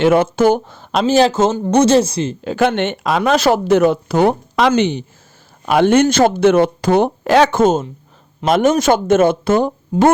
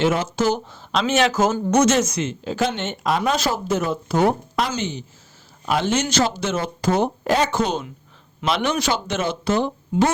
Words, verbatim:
এর অর্থ আমি এখন বুঝেছি। এখানে আনা শব্দের অর্থ আমি, আলিন শব্দের অর্থ এখন, মালুম শব্দের অর্থ